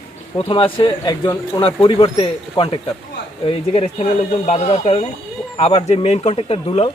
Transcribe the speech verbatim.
প্রথম আসে একজন ওনার পরিবর্তে কন্ট্রাক্টর, এই জায়গার স্থানীয় লোকজন বাধা দেওয়ার কারণে আবার যে মেইন কন্ট্রাক্টর দুলাল